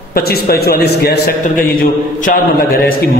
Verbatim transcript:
पच्चीस बाई चौवालीस gas sector का ये जो चार मरला घर है, इसकी